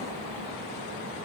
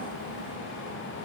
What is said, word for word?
(no speech)